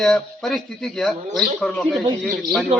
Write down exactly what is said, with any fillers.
परिस्थिती घ्या, वहीच करू नका.